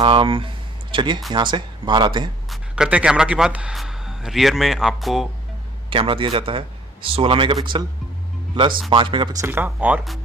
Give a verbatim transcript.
चलिए यहाँ से बाहर आते हैं, करते हैं कैमरा की बात। रियर में आपको कैमरा दिया जाता है सोलह मेगापिक्सल प्लस पाँच मेगापिक्सल का और